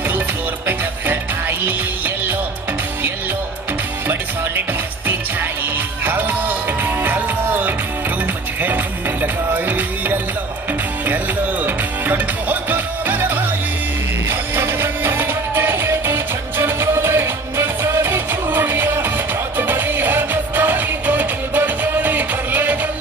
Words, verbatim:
To floor पे जब है आई येलो येलो बड़ी सॉलिड मस्ती छाई। हेलो हेलो तू मुझे हमने लगाई येलो येलो कंट्रोल करो मेरे भाई।